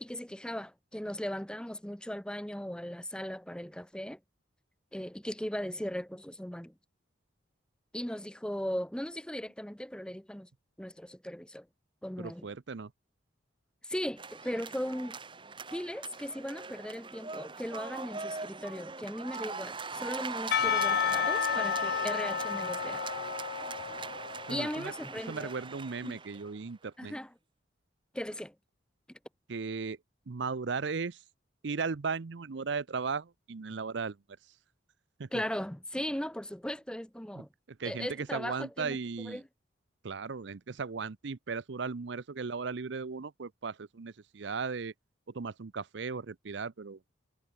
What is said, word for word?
y que se quejaba, que nos levantábamos mucho al baño o a la sala para el café, eh, y que qué iba a decir recursos humanos. Y nos dijo, no nos dijo directamente, pero le dijo a nos, nuestro supervisor. Como, pero fuerte, ¿no? Sí, pero fue un... Diles que si van a perder el tiempo, que lo hagan en su escritorio, que a mí me da igual, solo no los quiero ver parados para que R H me los vea. Y bueno, a mí me sorprende. Eso me recuerda un meme que yo vi en internet. Ajá. ¿Qué decía? Que madurar es ir al baño en hora de trabajo y no en la hora de almuerzo. Claro, sí, no, por supuesto, es como... Que hay gente que se aguanta y... Claro, gente que se aguanta y espera su hora de almuerzo, que es la hora libre de uno, pues para hacer sus necesidades, o tomarse un café, o respirar, pero